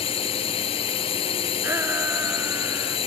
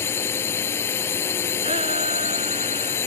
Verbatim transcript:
(no speech)